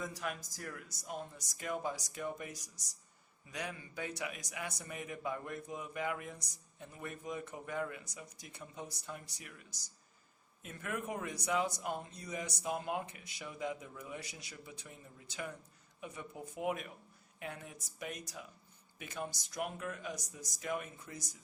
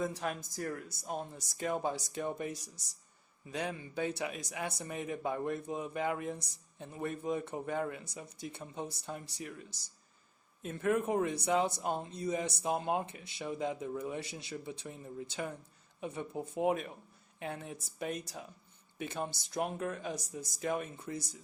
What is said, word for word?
time series on a scale-by-scale basis. Then beta is estimated by wavelet variance and wavelet covariance of decomposed time series. Empirical results on U S stock market show that the relationship between the return of a portfolio and its beta becomes stronger as the scale increases.